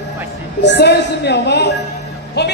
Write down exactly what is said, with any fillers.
三十秒吗？